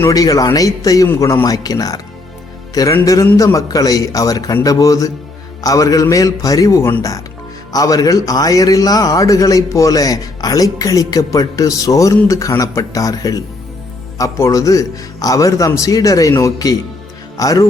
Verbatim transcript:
நொடிகள் அனைத்தையும் குணமாக்கினார். திரண்டிருந்த மக்களை அவர் கண்டபோது அவர்கள் மேல் பரிவு கொண்டார். அவர்கள் ஆயரில்லா ஆடுகளைப் போல அலைக்கழிக்கப்பட்டு சோர்ந்து காணப்பட்டார்கள். அப்பொழுது அவர் தம் சீடரை நோக்கி, அரு